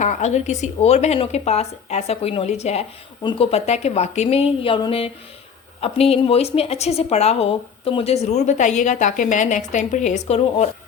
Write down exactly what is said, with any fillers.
हाँ, अगर किसी और बहनों के पास ऐसा कोई नॉलेज है, उनको पता है कि वाकई में या उन्होंने अपनी इनवॉइस में अच्छे से पढ़ा हो, तो मुझे ज़रूर बताइएगा ताकि मैं नेक्स्ट टाइम परहेज़ करूँ और